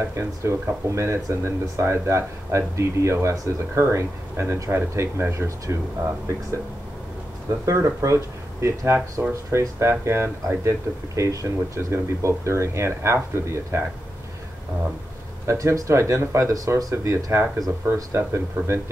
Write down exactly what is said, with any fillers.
seconds to a couple minutes, and then decide that a D DoS is occurring, and then try to take measures to uh, fix it. The third approach, the attack source trace backend identification, which is going to be both during and after the attack. Um, attempts to identify the source of the attack is a first step in preventing